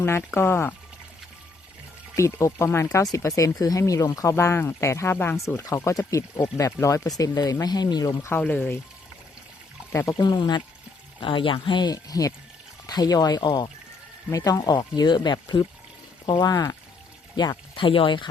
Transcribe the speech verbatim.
นัดก็ปิดอบประมาณ เก้าสิบเปอร์เซ็นต์ คือให้มีลมเข้าบ้างแต่ถ้าบางสูตรเขาก็จะปิดอบแบบ ร้อยเปอร์เซ็นต์ เลยไม่ให้มีลมเข้าเลยแต่ป้ากุ้งลุงนัด อ, อยากให้เห็ดทยอยออกไม่ต้องออกเยอะแบบพึบเพราะว่าอยากทยอย